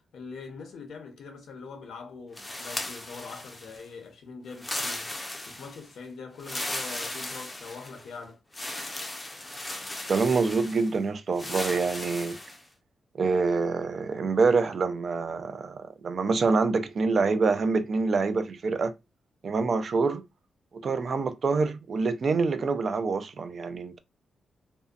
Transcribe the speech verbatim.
اللي الناس اللي تعمل كده مثلا اللي هو بيلعبوا بس يدوروا عشر دقايق عشرين دقيقة في ماتش تسعين دقيقة، كل ما تضرب تروح لك يعني. كلام مظبوط جدا يا اسطى والله. يعني آه، امبارح لما لما مثلا عندك اتنين لعيبة، أهم اتنين لعيبة في الفرقة، إمام عاشور وطاهر محمد طاهر، والاتنين اللي كانوا بيلعبوا أصلا. يعني